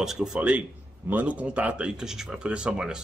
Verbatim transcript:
que eu falei, manda o contato aí que a gente vai fazer essa avaliação.